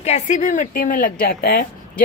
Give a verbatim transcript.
कैसी भी मिट्टी में लग जाता है।